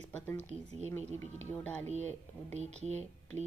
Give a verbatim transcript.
पसंद कीजिए, मेरी वीडियो डालिए, वो देखिए प्लीज़।